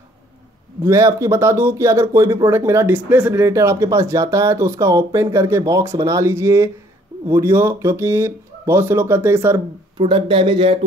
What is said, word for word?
मैं आपकी बता दूं कि अगर कोई भी प्रोडक्ट मेरा डिस्प्ले से रिलेटेड आपके पास जाता है तो उसका ओपन करके बॉक्स बना लीजिए वीडियो, क्योंकि बहुत से लोग कहते हैं सर प्रोडक्ट डैमेज है